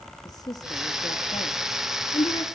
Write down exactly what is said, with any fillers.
The system is just that. And there are